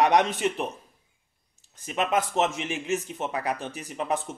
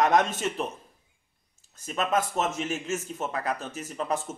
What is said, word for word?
Ah bah monsieur to. C'est pas parce qu'on a l'église qu'il faut pas tenter, c'est pas parce qu'on